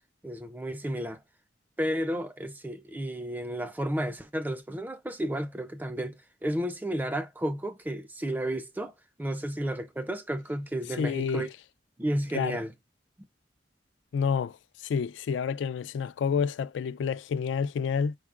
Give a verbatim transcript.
Es muy similar. Pero eh, sí, y en la forma de ser de las personas, pues igual creo que también es muy similar a Coco, que sí la he visto. No sé si la recuerdas, Coco, que es de México Sí, y, y es claro. genial. No, sí, sí, ahora que me mencionas Coco, esa película es genial, genial.